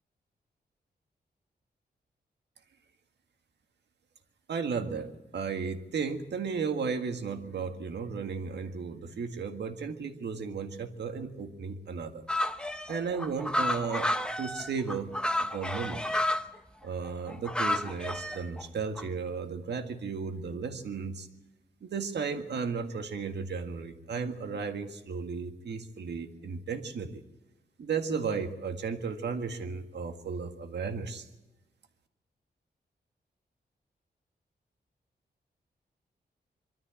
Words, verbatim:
I love that. I think the new year vibe is not about, you know, running into the future, but gently closing one chapter and opening another. And I want uh, to savor the moment, uh, the closeness, the nostalgia, the gratitude, the lessons. This time, I'm not rushing into January. I'm arriving slowly, peacefully, intentionally. That's the vibe, a gentle transition uh, full of awareness.